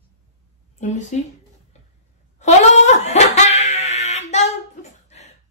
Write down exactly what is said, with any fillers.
Let me see. Hold on.